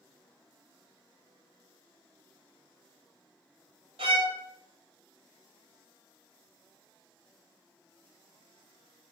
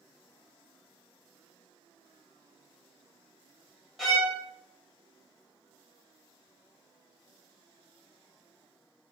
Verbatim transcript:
(no speech)